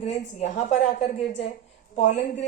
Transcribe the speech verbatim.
grains यहाँ पर आकर गिर जाए, पॉलन ग्रेन